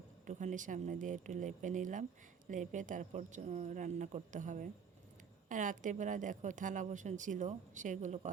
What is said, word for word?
একটুখানি সামনে দিয়ে একটু লেপে নিলাম, লেপে তারপর রান্না করতে হবে। আর রাত্রেবেলা দেখো থালা বাসন ছিল, সেগুলো